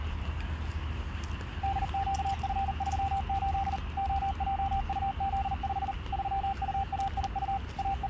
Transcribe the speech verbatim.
(no speech)